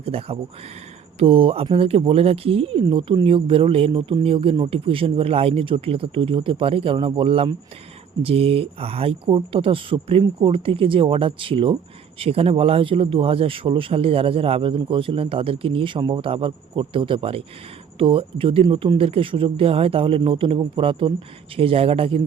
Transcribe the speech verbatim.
দেখাবো। তো আপনাদেরকে বলে রাখি, নতুন নিয়োগ বেরোলে, নতুন নিয়োগের নোটিফিকেশন বেরোলে আইনি জটিলতা তৈরি হতে পারে। কেননা বললাম যে হাইকোর্ট তথা সুপ্রিম কোর্ট থেকে যে অর্ডার ছিল সেখানে বলা হয়েছিল দু হাজার ষোলো সালে যারা যারা আবেদন করেছিলেন তাদেরকে নিয়ে সম্ভবত আবার করতে হতে পারে। তো যদি নতুনদেরকে সুযোগ দেওয়া হয় তাহলে নতুন এবং পুরাতন সেই জায়গাটা কিন্তু